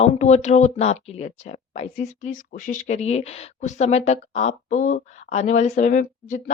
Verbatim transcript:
Down to earth रहो उतना आपके लिए अच्छा है। स्पाइसेस प्लीज़ कोशिश करिए कुछ समय तक आप आने वाले समय में जितना